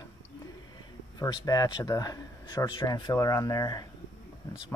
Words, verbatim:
First batch of the short strand filler on there. And